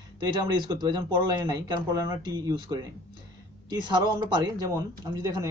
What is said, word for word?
তো এটা আমরা ইউজ করতে পারি, যেমন পরের লাইনে নাই, কারণ পরের লাইনে আমরা টি ইউজ করি নাই। টি ছাড়াও আমরা পারি, যেমন আমি যদি এখানে